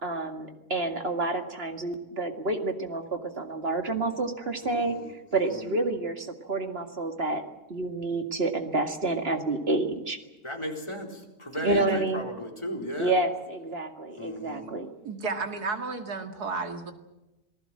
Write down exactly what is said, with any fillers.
Um, and a lot of times we, the weightlifting will focus on the larger muscles per se, but it's really your supporting muscles that you need to invest in as we age. That makes sense. Prevent you know what I mean? Probably too. Yeah. Yes, exactly, exactly. Yeah, I mean, I've only done Pilates with